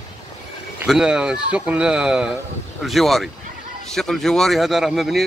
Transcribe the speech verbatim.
بالسوق الجواري. السوق الجواري هذا راه مبني